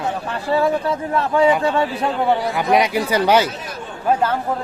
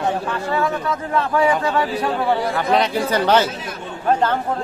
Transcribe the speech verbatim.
আপনারা কিনছেন ভাই? ভাই দাম করে